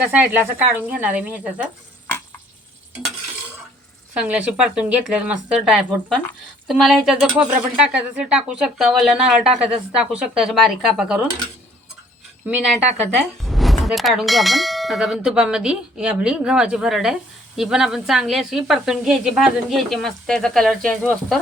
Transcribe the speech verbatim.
साईडला असं काढून घेणार आहे मी ह्याच्यातच. चांगले अशी परतून घेतले मस्त ड्रायफ्रूट पण. तुम्हाला ह्याच्यात जर खोबरं पण टाकायचं असेल टाकू शकता, वल्ल नारळ टाकायचं असेल टाकू शकता, असे बारीक कापा करून. मी नाही टाकत आहे. आता काढून घेऊ आपण. आता आपण तुपामध्ये ही आपली गव्हाची भरड आहे, ही पण आपण चांगली अशी परतून घ्यायची, भाजून घ्यायची मस्त, त्याचा कलर चेंज होतो.